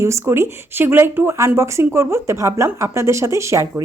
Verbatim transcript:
Use করি সেগুলো একটু আনবক্সিং করব, তো ভাবলাম আপনাদের সাথে শেয়ার করি।